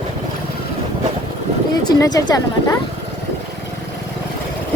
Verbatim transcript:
ఇది చిన్న చర్చ్ అన్నమాట.